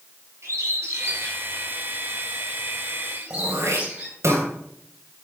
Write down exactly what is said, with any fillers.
(no speech)